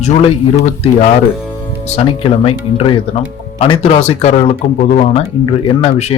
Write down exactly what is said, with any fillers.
ஜூலை இருபத்தி ஆறு சனிக்கிழமை இன்றைய தினம் அனைத்து ராசிக்காரர்களுக்கும் பொதுவான இன்று என்ன விஷயம்